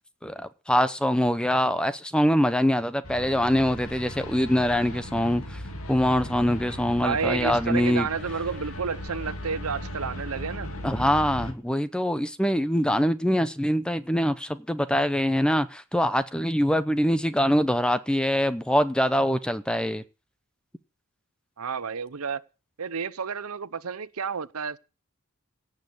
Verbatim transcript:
अ, fast song हो गया ऐसे सॉन्ग में मज़ा नहीं आता था। पहले ज़माने में होते थे जैसे उदित नारायण के सॉन्ग, कुमार सानू के सॉन्ग, हाँ, अलका ये इस तरह के गाने याग्निक। तो मेरे को बिल्कुल अच्छे नहीं लगते जो आजकल आने लगे हैं ना। हाँ, वही तो इसमें इन गानों में इतनी अश्लीलता इतने अपशब्द बताए गए हैं ना, तो आजकल की युवा पीढ़ी नहीं इसी गानों को दोहराती है, बहुत ज़्यादा वो चलता है ये। हाँ भाई कुछ ये रेप वगैरह तो मेरे को पसंद नहीं, क्या होता है।